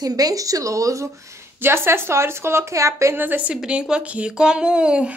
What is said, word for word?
assim, bem estiloso. De acessórios, coloquei apenas esse brinco aqui. Como